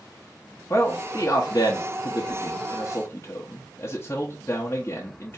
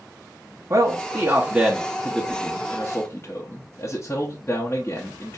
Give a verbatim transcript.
Well, be off then, said the pigeon in a sulky tone, as it settled down again into